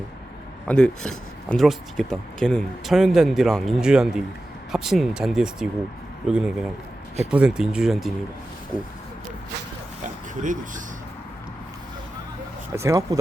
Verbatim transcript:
아 근데 안 들어갈 수도 있겠다. 걔는 천연잔디랑 인조잔디 합친 잔디에서 뛰고 여기는 그냥 백 퍼센트 인조잔디니고. 야 그래도 씨. 아, 생각보다